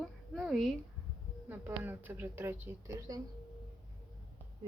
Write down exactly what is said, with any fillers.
Ну і, напевно, це вже третій тиждень.